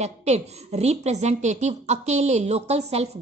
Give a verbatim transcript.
elected representative अकेले local self